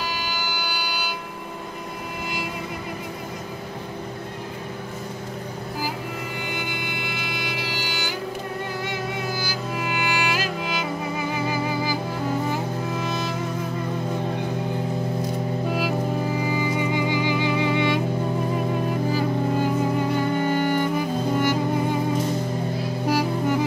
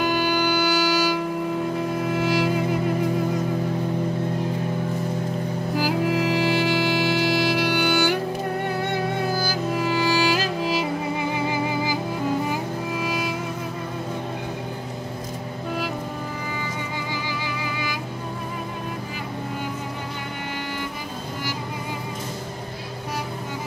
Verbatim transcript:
(no speech)